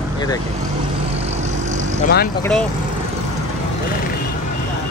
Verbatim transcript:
ये देखिए सामान पकड़ो।